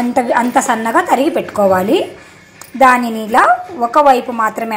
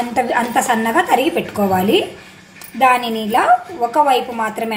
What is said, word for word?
అంత అంత సన్నగా తరిగి పెట్టుకోవాలి. దానిని ఇలా ఒకవైపు మాత్రమే